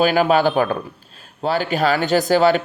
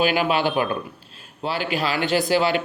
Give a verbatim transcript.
పోయినా బాధపడరు. వారికి హాని చేసే వారి